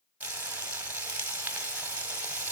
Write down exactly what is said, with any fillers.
(no speech)